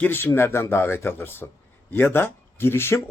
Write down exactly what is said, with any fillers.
girişimlerden davet alırsın. Ya da girişim